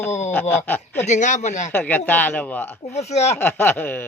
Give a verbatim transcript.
บ่บ่บ่บ่จะงามมันน่ะกระตาแล้วบ่กูบ่เชื่อ